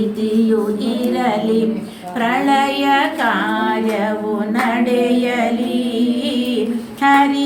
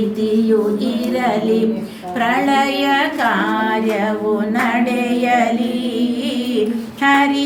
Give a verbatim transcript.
ಪ್ರೀತಿಯುತ್ತಿರಲಿ, ಪ್ರಳಯ ಕಾರ್ಯವು ನಡೆಯಲಿ. ಹರಿ